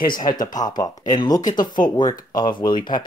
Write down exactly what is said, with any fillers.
his head to pop up. And look at the footwork of Willie Pep.